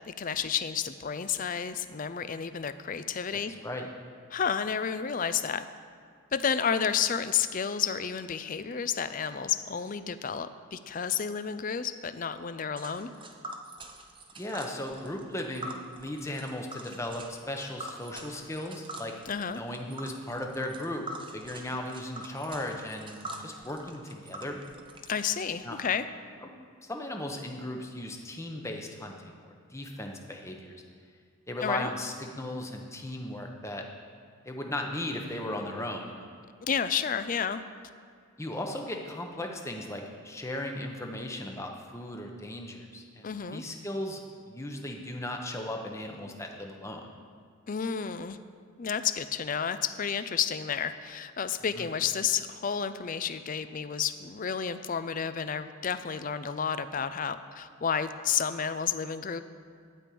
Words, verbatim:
It can actually change the brain size, memory, and even their creativity. Right. Huh, I never even realized that. But then, are there certain skills or even behaviors that animals only develop because they live in groups, but not when they're alone? Yeah, so group living leads animals to develop special social skills like Uh huh. knowing who is part of their group, figuring out who's in charge, and just working together. I see. Now, Okay. uh, some animals in groups use team based hunting or defense behaviors. They All rely right. on signals and teamwork that they would not need if they were on their own. Yeah, sure. Yeah. You also get complex things like sharing information about food or dangers. And Mm-hmm. these skills usually do not show up in animals that live alone. Mm. That's good to know. That's pretty interesting there. Oh, speaking of Mhm. which, this whole information you gave me was really informative, and I definitely learned a lot about how why some animals live in groups